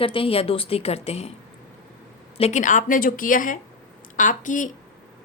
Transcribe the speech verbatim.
करते हैं या दोस्ती करते हैं, लेकिन आपने जो किया है, आपकी